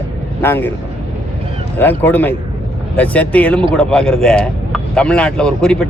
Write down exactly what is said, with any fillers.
நாங்கள் இருக்கோம். அதான் கொடுமை. இந்த செத்து எலும்பு கூட பார்க்குறத தமிழ்நாட்டில் ஒரு குறிப்பிட்ட